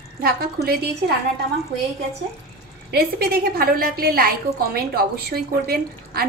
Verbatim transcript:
ঢাকা খুলে দিয়েছি, রান্নাটা আমার হয়ে গেছে। রেসিপি দেখে ভালো লাগলে লাইক ও কমেন্ট অবশ্যই করবেন। আর